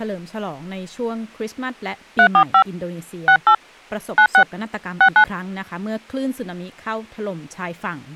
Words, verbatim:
เฉลิมฉลองในช่วงคริสต์มาสและปีใหม่อินโดนีเซียประสบโศกนาฏกรรมอีกครั้งนะคะเมื่อคลื่นสึนามิเข้าถล่มชายฝั่ง